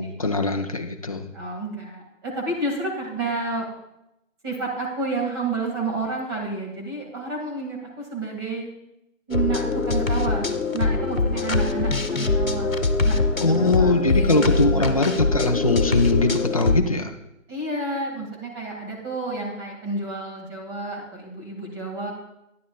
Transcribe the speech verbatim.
kenalan kayak gitu. Oh, enggak. Eh, tapi justru karena sifat aku yang humble sama orang kali ya, jadi orang mengingat aku sebagai nak tukang ketawa. Nak itu maksudnya anak-anak tukang ketawa, nak tukang ketawa. Oh, jadi Jadi kalau ketemu orang baru Kakak langsung senyum gitu, ketawa gitu ya? iya, maksudnya kayak ada tuh yang kayak penjual Jawa atau ibu-ibu Jawa